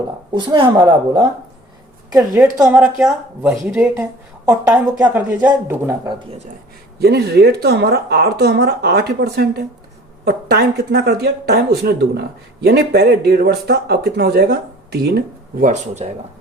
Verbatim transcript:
बोला, उसमें हमारा बोला कि रेट तो हमारा क्या वही रेट है और टाइम को क्या कर दिया जाए, दुगना कर दिया जाए। यानी रेट तो हमारा आर तो हमारा आठ ही परसेंट है और टाइम कितना कर दिया, टाइम उसने दुगना, यानी पहले डेढ़ वर्ष था अब कितना हो जाएगा, तीन वर्ष हो जाएगा।